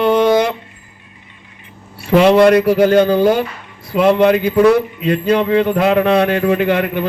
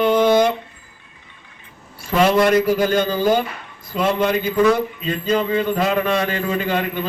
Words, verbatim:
స్వామివారి యొక్క కళ్యాణంలో స్వామివారికి ఇప్పుడు యజ్ఞోపవీత ధారణ అనేటువంటి కార్యక్రమం